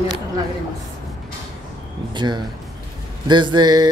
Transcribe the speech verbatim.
Ya. Desde